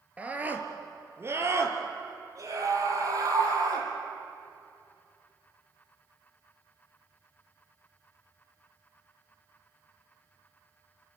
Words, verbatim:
(no speech)